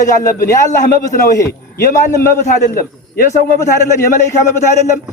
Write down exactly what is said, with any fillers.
ያለብን የአላህ መብት ነው። ይሄ የማንም መብት አይደለም፣ የሰው መብት አይደለም፣ የመላእክት መብት አይደለም።